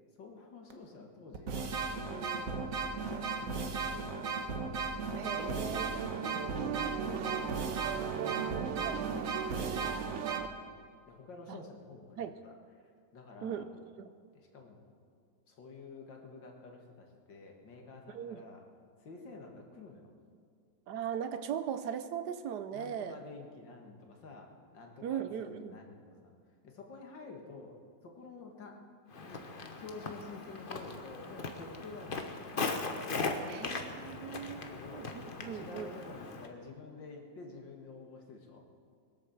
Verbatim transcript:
서울하우스가 또 어디?他の奏者の方もね、だから、しかもそういう楽部学科の人たちってメーカーさんから推薦なんか来るのよ。ああ、なんか重宝されそうですもんね。なんとか電気なんとかさ、なんとか電気なんとかさ。でそこに入ると、そこのた教授の推薦と曲が自分で行って自分で応募してるでしょ。